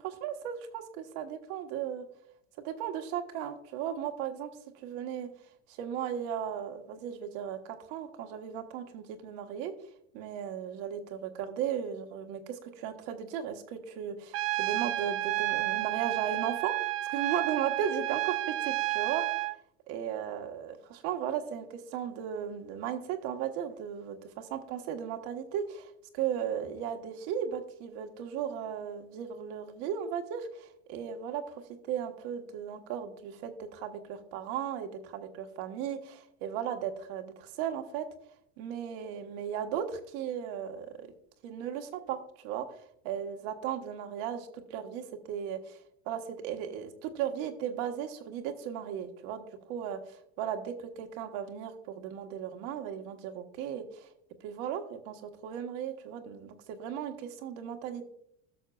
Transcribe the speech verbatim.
Franchement, ça, je pense que ça dépend de, ça dépend de chacun. Tu vois, moi, par exemple, si tu venais chez moi il y a, vas-y, je vais dire quatre ans, quand j'avais vingt ans, tu me dis de me marier, mais euh, j'allais te regarder, euh, genre, mais qu'est-ce que tu es en train de dire? Est-ce que tu, tu demandes de, de- de- le mariage à une enfant? Parce que moi, dans ma tête, j'étais encore petite, tu vois. Et euh, franchement, voilà, c'est une question de, de mindset, on va dire, de, de façon de penser, de mentalité. Parce que, euh, il y a des filles bah, qui veulent toujours euh, vivre leur vie, on va dire, et voilà, profiter un peu de, encore du fait d'être avec leurs parents et d'être avec leur famille, et voilà, d'être euh, d'être seule, en fait. Mais mais il y a d'autres qui, euh, qui ne le sont pas, tu vois. Elles attendent le mariage toute leur vie, c'était voilà, c'est- elle- elle- toute leur vie était basée sur l'idée de se marier, tu vois. Du coup, euh, voilà, dès que quelqu'un va venir pour demander leur main, ben, ils vont dire OK. Et, et puis voilà, ils vont se retrouver mariés, tu vois. Donc, c'est vraiment une question de mentalité.